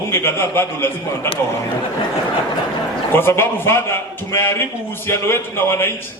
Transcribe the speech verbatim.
Bunge kadhaa bado lazima wanataka waamue. Kwa sababu fadha tumeharibu uhusiano wetu na wananchi.